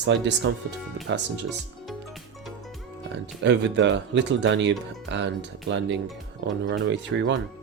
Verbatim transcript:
slight discomfort for the passengers. And over the Little Danube and landing on runway three one.